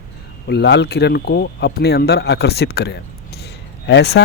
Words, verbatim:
वो लाल किरण को अपने अंदर आकर्षित करे। ऐसा